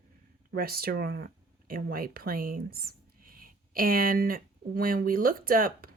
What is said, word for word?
restaurant in White Plains. And when we looked up